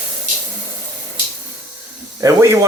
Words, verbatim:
And what you want